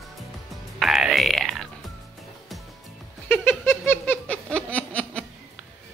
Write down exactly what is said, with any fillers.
Adrián.